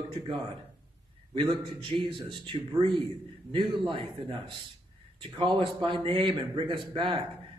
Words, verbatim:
We look to God. We look to Jesus to breathe new life in us, to call us by name and bring us back